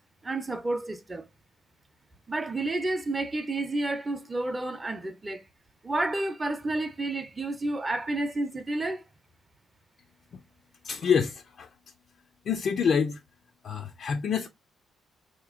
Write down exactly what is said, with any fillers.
and support system. But villages make it easier to slow down and reflect. What do you personally feel it gives you happiness in city life? Yes, in city life, uh, happiness